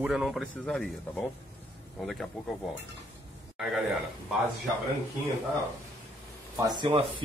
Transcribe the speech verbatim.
não precisaria, tá bom? Então daqui a pouco eu volto. Aí galera, base já branquinha, tá? Passei uma